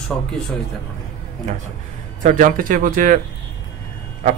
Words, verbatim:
সবকিছু হইতে পারে। আচ্ছা স্যার, জানতে চাইবো যে